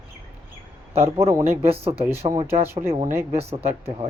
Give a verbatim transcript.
তারপরে অনেক ব্যস্ততা, এই সময়টা আসলে অনেক ব্যস্ত থাকতে হয়।